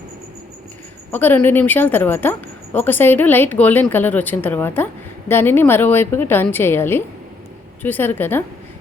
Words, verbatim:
ఒక రెండు నిమిషాల తర్వాత ఒక సైడు లైట్ గోల్డెన్ కలర్ వచ్చిన తర్వాత దానిని మరోవైపుకి టర్న్ చేయాలి. చూసారు కదా,